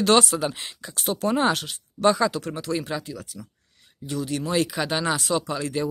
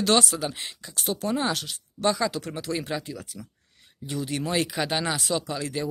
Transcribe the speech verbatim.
dosadan. Kako se to ponašaš? Bahato prema tvojim pratiocima. Ljudi moji, kada nas opali